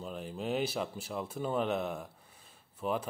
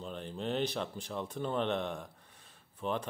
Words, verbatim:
numaraymış. altmış altı numara. Fuat